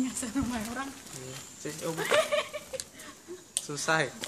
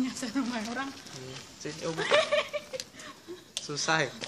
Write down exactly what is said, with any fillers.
nyasar rumah orang. Susah.